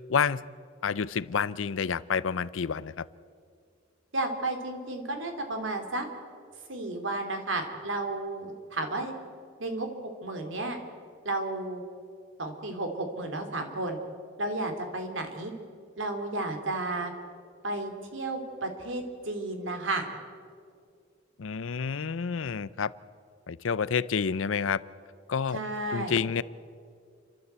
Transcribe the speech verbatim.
ว่าง อ่า หยุด สิบ วันจริง แต่อยากไปประมาณกี่วันอะครับ? อยากไปจริง ๆ ก็น่าจะประมาณสัก สี่ วันน่ะค่ะ เรา ถามว่า ในงบ หกหมื่น เนี่ย เรา สอง สี่ หก หกหมื่น เนาะ สาม คน เราอยากจะไปไหน เราอยากจะไปเที่ยวประเทศจีนน่ะค่ะ อืม ครับ ไปเที่ยวประเทศจีนใช่ไหมครับ? ก็ใชจริง ๆ ่ เนี่ย